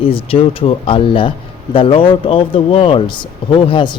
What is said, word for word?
is due to Allah, the Lord of the worlds, who has